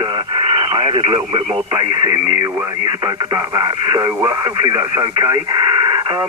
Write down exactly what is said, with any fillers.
Uh, I added a little bit more bass in. You uh, you spoke about that, so uh, hopefully that's okay. Um,